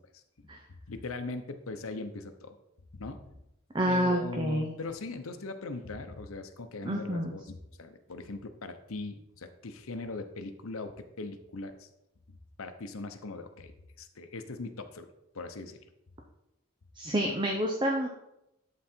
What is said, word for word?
pues literalmente, pues ahí empieza todo, ¿no? Ah, ok. Pero, pero sí, entonces te iba a preguntar, o sea, es como que a grandes Ujú. rasgos, o sea, de, por ejemplo, para ti, o sea, ¿qué género de película o qué películas para ti son así como de, ok, este, este es mi top three, por así decirlo? Sí, me gustan.